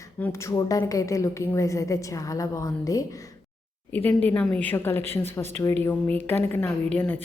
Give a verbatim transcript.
చూడడానికి అయితే looking wise అయితే చాలా బాగుంది. ఇదండి నా మీషో కలెక్షన్స్ ఫస్ట్ వీడియో. మీకు కనుక నా వీడియో నచ్చి